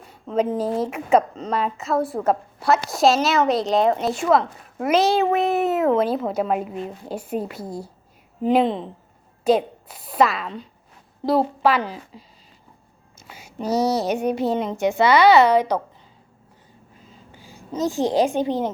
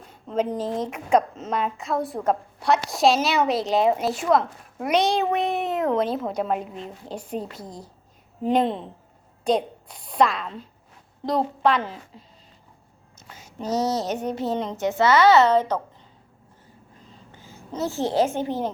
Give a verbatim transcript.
วันนี้ก็กลับมาเข้าสู่กับ Pot Channel กันอีกแล้วในช่วงรีวิววันนี้ผมจะมารีวิว เอส ซี พี หนึ่งเจ็ดสามดูปั่นนี่ เอส ซี พี หนึ่งเจ็ดสามตกนี่คือ เอส ซี พี หนึ่ง